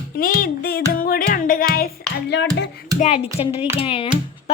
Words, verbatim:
ഇനി ഇത് ഇതും കൂടി ഉണ്ട് ഗായ്സ്, അതിലോട്ട് ഇത് അടിച്ചോണ്ടിരിക്കണേന്.